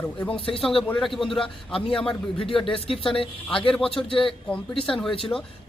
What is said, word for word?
এবং সেই সঙ্গে বলে রাখি বন্ধুরা, আমি আমার ভিডিও ডেসক্রিপশানে আগের বছর যে কম্পিটিশান হয়েছিল